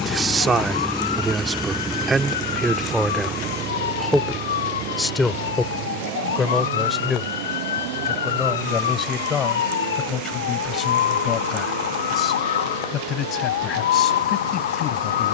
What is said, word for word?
This side of the iceberg, Penn peered far down, hoping, still hoping. Colonel Nurse knew. If it were known that Lucy had gone, the coach would be presumably brought back. It lifted its head perhaps fifty feet above the